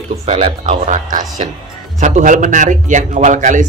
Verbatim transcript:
yaitu velvet aura cushion. Satu hal menarik yang awal kali